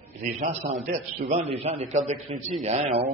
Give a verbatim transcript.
Les gens s'endettent. Souvent, les gens, les cartes de crédit, hein, on